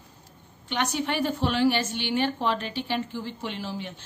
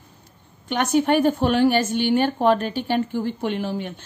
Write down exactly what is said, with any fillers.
Classify the following as linear, quadratic and cubic polynomial.